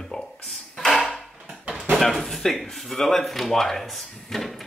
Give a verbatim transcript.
box. Now for the thickness, for the length of the wires,